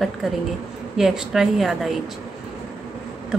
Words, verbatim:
Cut करेंगे, ये extra ही है आधा इंच। तो